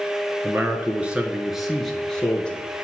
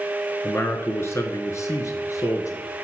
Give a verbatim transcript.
America was sending a seasoned soldier